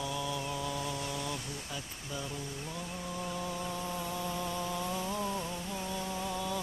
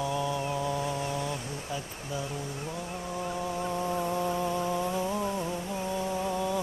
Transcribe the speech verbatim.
الله أكبر الله